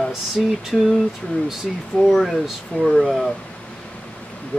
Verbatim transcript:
Uh, C two through C four is for uh,